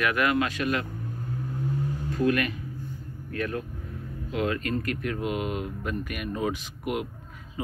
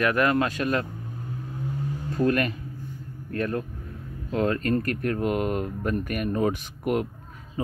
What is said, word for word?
ज़्यादा माशाल्लाह फूल हैं येलो, और इनकी फिर वो बनते हैं नोड्स को